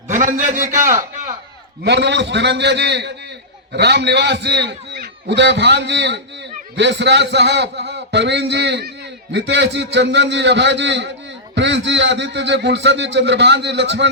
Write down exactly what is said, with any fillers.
धनंजय जी का मनोज धनंजय जी, राम निवास जी, उदय भान जी, देशराज साहब, प्रवीण जी, नितेश जी, चंदन जी, अभय जी, प्रिंस जी, आदित्य जी, गुलशन जी, चंद्रभान जी, लक्ष्मण